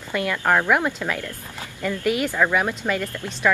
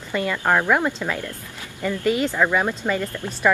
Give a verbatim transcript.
plant our Roma tomatoes, and these are Roma tomatoes that we started